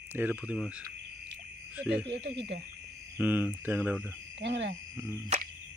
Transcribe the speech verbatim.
এটা পুঁটি মাছ। এটা কি এটা কিটা? হুম, ট্যাংরা ওটা। ট্যাংরা? হুম।